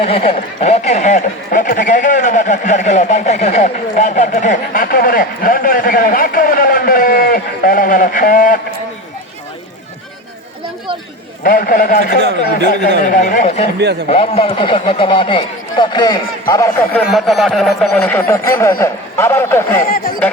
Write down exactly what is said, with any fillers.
আক্রমণে লন্ডনে থেকে আক্রমণে লন্ডনে এলোমেলো শট বল চলে যাচ্ছে লম্বা শট মধ্য মাঠে তসলিম আবার তসলিম মধ্য মাঠের মধ্যে মনে তসলিম রয়েছে আবার তসলিম